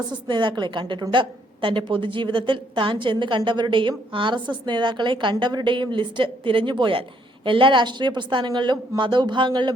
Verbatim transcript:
R S S നേതാക്കളെ കണ്ടിട്ടുണ്ട്. തന്റെ പൊതുജീവിതത്തിൽ താൻ ചെന്ന് കണ്ടവരുടെയും ആർ എസ് എസ് നേതാക്കളെ കണ്ടവരുടെയും ലിസ്റ്റ് തിരഞ്ഞുപോയാൽ എല്ലാ രാഷ്ട്രീയ പ്രസ്ഥാനങ്ങളിലും മതവിഭാഗങ്ങളിലും